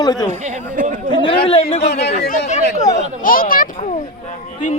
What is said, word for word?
তিনজনে মিলে এমনি করবে।